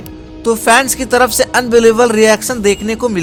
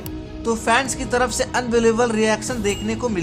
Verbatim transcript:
तो फैंस की तरफ से अनबिलीवेबल रिएक्शन देखने को मिला।